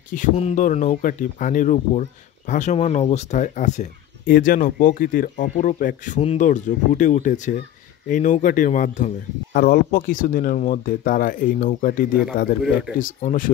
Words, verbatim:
কি সুন্দর নৌকাটি পানির উপর ভাসমান অবস্থায় আছে। এ যেন প্রকৃতির অপরূপ এক সৌন্দর্য ফুটে উঠেছে এই নৌকাটির মাধ্যমে। আর অল্প কিছুদিনের মধ্যে তারা এই নৌকাটি দিয়ে তাদের প্র্যাকটিস অনুশীলন